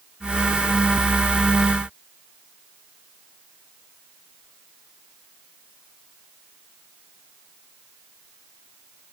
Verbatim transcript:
(no speech)